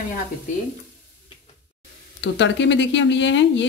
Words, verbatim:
यहाँ पे तेल। तो तड़के में देखिए हम लिए हैं ये